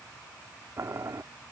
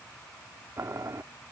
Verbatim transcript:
(no speech)